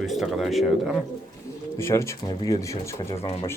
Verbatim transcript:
Üste kadar aşağıda ama dışarı çıkmıyor. Biliyor dışarı çıkacağız zaman baş